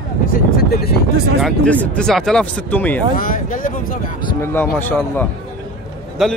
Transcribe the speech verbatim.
يعني تسعة آلاف وستمية. قلبهم سبعة. بسم الله ما شاء الله.